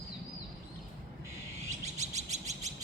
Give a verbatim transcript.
(no speech)